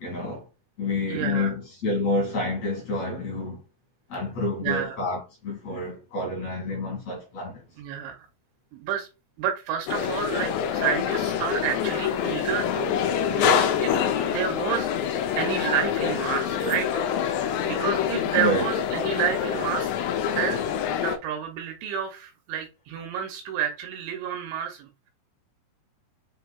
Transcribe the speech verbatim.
You know, we Yeah, need still more scientists to argue and prove their yeah, facts before colonizing on such planets. yeah. But but first of all, like scientists are actually eager to check if there was any life in Mars, right? Because if there Right. was any life in Mars, then the probability of like humans to actually live on Mars